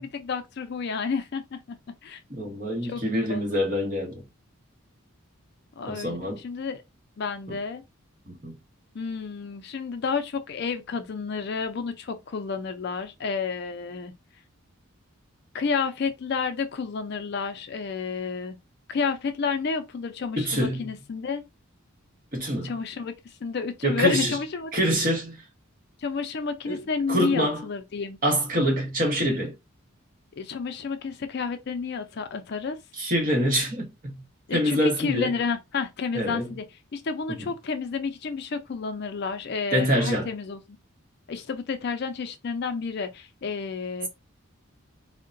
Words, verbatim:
Bir tek Doctor Who yani. Vallahi iyi Çok ki güzel. bildiğimiz yerden geldi. O Öyle. zaman Şimdi ben hı, de hı, hı. hmm, şimdi daha çok ev kadınları bunu çok kullanırlar. Ee, kıyafetlerde kullanırlar. Ee, kıyafetler ne yapılır çamaşır Ütü. makinesinde? Ütü mü? Çamaşır makinesinde ütü Yok, mü? kırışır. Çamaşır makinesi, Kırışır. çamaşır makinesine niye Kurutma. atılır diyeyim. Askılık. Çamaşır ipi. E, çamaşır makinesine kıyafetleri niye ata- atarız? Kirlenir. E, çünkü Temizlensin kirlenir. diye. Ha, ha, temizlensin Evet. diye. İşte Hı bunu hı. çok temizlemek için bir şey kullanırlar. E, daha Deterjan. temiz olsun. İşte bu deterjan çeşitlerinden biri. E,